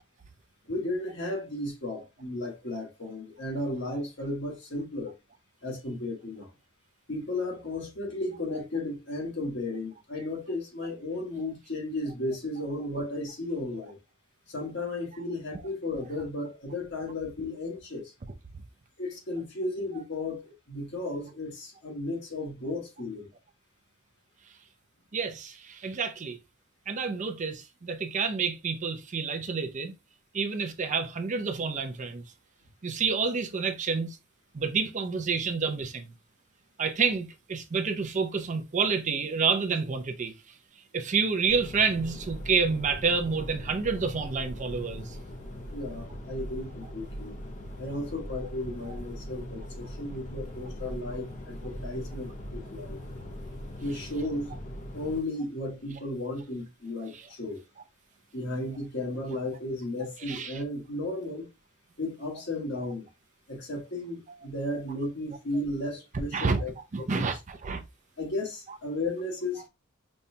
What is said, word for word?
We didn't have these prop like platforms, and our lives felt much simpler as compared to now. People are constantly connected and comparing. I notice my own mood changes basis on what I see online. Sometimes I feel happy for others, but other times I feel anxious. It's confusing because because it's a mix of both feelings. Yes, exactly. And I've noticed that it can make people feel isolated even if they have hundreds of online friends. You see all these connections, but deep conversations are missing. I think it's better to focus on quality rather than quantity. A few real friends who care matter more than hundreds of online followers. Yeah, I agree completely. I also try to remind myself that social media posts are like advertisement with life. It shows only what people want to like show. Behind the camera, life is messy and normal with ups and downs. Accepting that make me feel less pressure at, at least. I guess awareness is